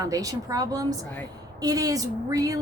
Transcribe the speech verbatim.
foundation problems. Right. It is really